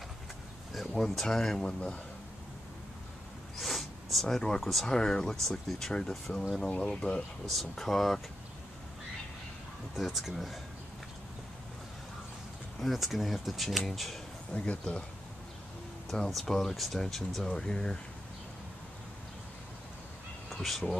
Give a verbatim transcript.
at one time when the sidewalk was higher, it looks like they tried to fill in a little bit with some caulk, but that's gonna that's gonna have to change. I got the downspout extensions out here, push the wall